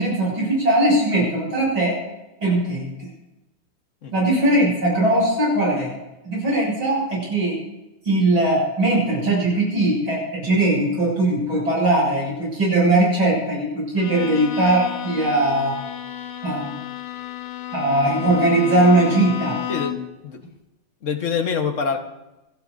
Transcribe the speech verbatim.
L'intelligenza artificiale si mettono tra te e l'utente. La differenza grossa qual è? La differenza è che il, mentre ChatGPT è, è generico, tu gli puoi parlare, gli puoi chiedere una ricetta, gli puoi chiedere di aiutarti a, a, a organizzare una gita. Del più e del meno puoi parlare.